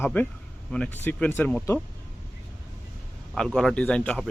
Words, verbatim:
হবে মানে সিকোয়েন্সের মতো, আর গলার ডিজাইনটা হবে